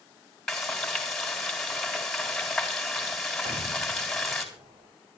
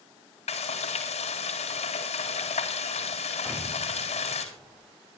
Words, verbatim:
(no speech)